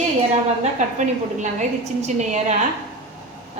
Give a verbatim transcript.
ஏறாவாக இருந்தால் கட் பண்ணி போட்டுக்கலாங்க. இது சின்ன சின்ன ஏறா